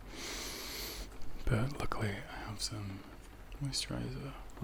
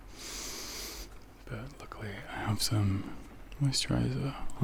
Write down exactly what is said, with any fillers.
But luckily I have some moisturizer